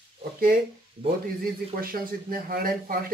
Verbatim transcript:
okay, बहुत easy easy questions, इतने hard and fast